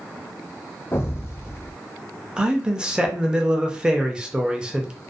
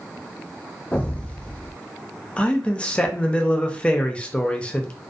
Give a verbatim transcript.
I've been set in the middle of a fairy story, said